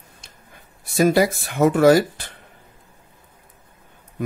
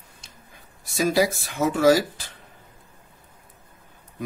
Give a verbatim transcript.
Syntax: how to write